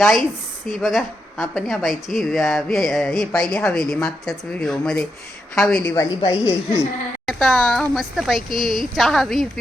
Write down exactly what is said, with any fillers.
Guys ही बघा, आपण ह्या बाईची हे पाहिली हवेली मागच्याच व्हिडिओमध्ये. हवेलीवाली बाई आहे ही. आता मस्तपैकी चहा बी